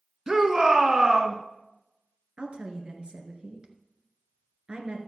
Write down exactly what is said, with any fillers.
Too long! I'll tell you then, said Lafitte. I met